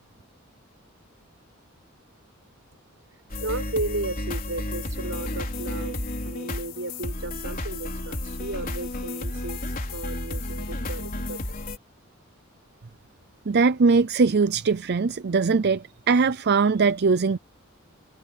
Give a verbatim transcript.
Not really a secret, just a lot of love and maybe a pinch of something extra. She always insists on using different, but That makes a huge difference, doesn't it? I have found that using